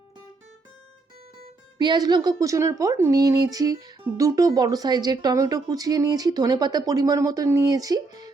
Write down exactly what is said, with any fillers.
পেঁয়াজ লঙ্কা কুচোনোর পর নিয়ে নিয়েছি দুটো বড় সাইজের টমেটো কুচিয়ে নিয়েছি, ধনেপাতা পরিমাণ মতো নিয়েছি,